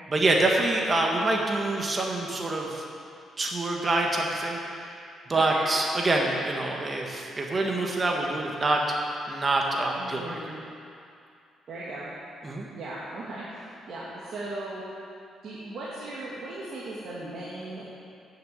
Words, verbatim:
But yeah, definitely, uh, we might do some sort of tour guide type of thing. But again, you know, if if we're in the mood for that, we'll do it. If not, not um, deal breaker. Hmm.